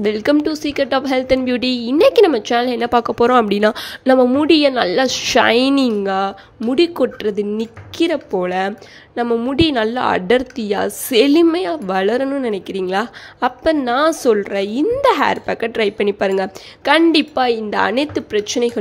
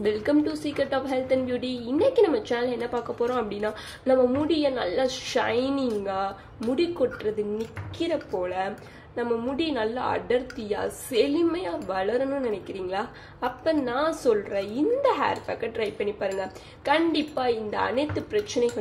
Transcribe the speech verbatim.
Welcome to secret of health and beauty. இன்றைக்கி நம்ம channel என்ன பார்க்க போகிறோம் அப்படின்னா, நம்ம முடியை நல்லா ஷைனிங்காக, முடி கொட்டுறது நிற்கிற போல் நம்ம முடி நல்லா அடர்த்தியாக செழுமையாக வளரணும்னு நினைக்கிறீங்களா? அப்போ நான் சொல்கிறேன், இந்த ஹேர் பேக்கை ட்ரை பண்ணி பாருங்கள். கண்டிப்பாக இந்த அனைத்து பிரச்சனைகள்